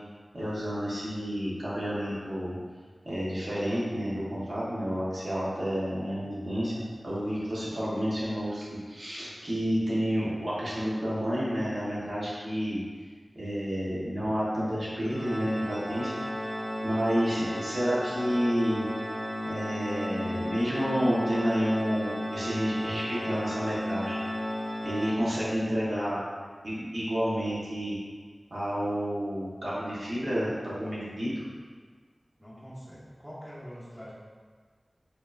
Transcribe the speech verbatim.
é, usando esse cabeamento é, diferente, né, do contrato, né, o axial até minha residência. Eu vi que você falou, mencionou que, que tem a questão do tamanho, né, na verdade que é, não há tantas perdas, né, de latência, mas será que é, mesmo tendo aí um, esse respeitando essa metragem, ele consegue entregar igualmente ao cabo de fibra propriamente dito? Não consegue. Qual que era a velocidade?